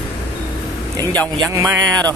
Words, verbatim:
Những dòng văn ma rồi